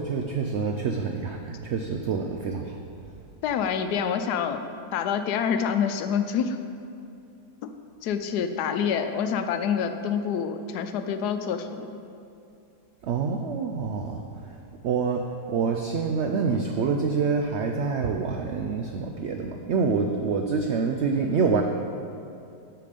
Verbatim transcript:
确确实确实很厉害，确实做的非常好。再玩一遍，我想打到第二章的时候就就去打猎，我想把那个东部传说背包做出来。哦，我我现在，那你除了这些还在玩什么别的吗？因为我我之前最近你有玩